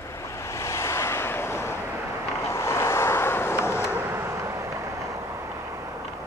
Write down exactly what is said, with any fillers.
(no speech)